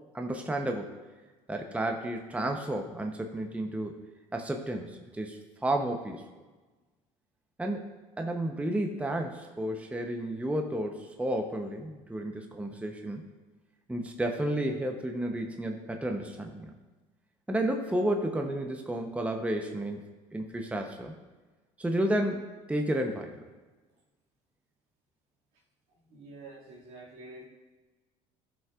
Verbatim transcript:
understandable. That clarity transforms uncertainty into acceptance, which is far more peaceful. And and I'm really thanks for sharing your thoughts so openly during this conversation. It's definitely helped in reaching a better understanding now. And I look forward to continuing this co- collaboration in, in future as well. So till then, take care and bye. Yes, exactly.